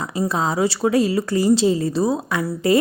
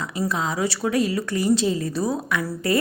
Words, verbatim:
ఇంకా ఆ రోజు కూడా ఇల్లు క్లీన్ చేయలేదు. అంటే